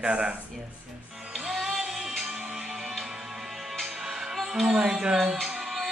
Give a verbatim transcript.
sekarang. Yes, yes. Oh my god.